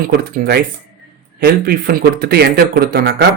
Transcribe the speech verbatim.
கொடுத்துக்கோங்க guys. Help இஃப்னு கொடுத்துட்டு enter கொடுத்தோம்னாக்கா